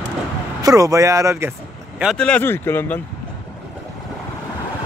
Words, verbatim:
Próbajárat, gesz. Jártál le az új különben?